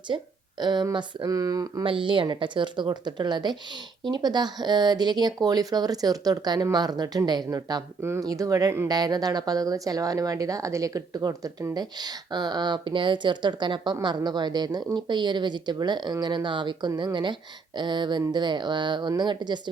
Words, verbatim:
കുറച്ച് മസ് മല്ലിയാണ് കേട്ടോ ചേർത്ത് കൊടുത്തിട്ടുള്ളത്. ഇനിയിപ്പോൾ ഇതാ ഇതിലേക്ക് ഞാൻ കോളിഫ്ലവർ ചേർത്ത് കൊടുക്കാനും മറന്നിട്ടുണ്ടായിരുന്നു കേട്ടോ. ഇതിവിടെ ഉണ്ടായിരുന്നതാണ്, അപ്പോൾ അതൊക്കെ ചിലവാന് വേണ്ടി ഇതാ അതിലേക്ക് ഇട്ട് കൊടുത്തിട്ടുണ്ട്. പിന്നെ അത് ചേർത്ത് കൊടുക്കാൻ അപ്പം മറന്നു പോയതായിരുന്നു. ഇനിയിപ്പോൾ ഈ ഒരു വെജിറ്റബിൾ ഇങ്ങനെ നാവിക്കൊന്ന് ഇങ്ങനെ വെന്ത് ഒന്ന് കട്ട് ജസ്റ്റ്